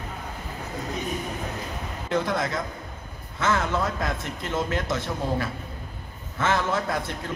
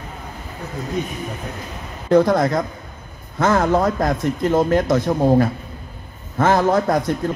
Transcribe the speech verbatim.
เร็วเท่าไหร่ครับห้าร้อยแปดสิบกิโลเมตรต่อชั่วโมงอ่ะห้าร้อยแปดสิบกิโล